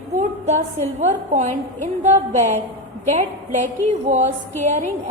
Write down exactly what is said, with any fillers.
put the silver coin in the bag that Blackie was carrying